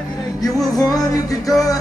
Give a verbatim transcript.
You were one, you could go